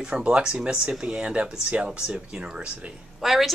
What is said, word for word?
From Biloxi, Mississippi, and up at Seattle Pacific University. Why